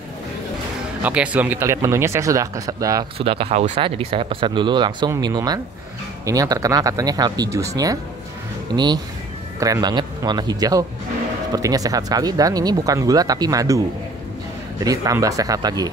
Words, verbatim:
Oke, sebelum kita lihat menunya, saya sudah sudah, sudah kehausan, jadi saya pesan dulu langsung minuman. Ini yang terkenal katanya healthy juice-nya. Ini keren banget, warna hijau. Sepertinya sehat sekali, dan ini bukan gula tapi madu. Jadi tambah sehat lagi.